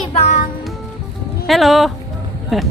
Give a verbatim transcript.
Bang. Hello.